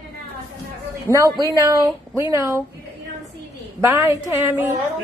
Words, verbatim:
No, we know. We know. You, you don't see me. Bye, Tammy.